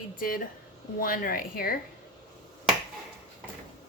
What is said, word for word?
I did one right here.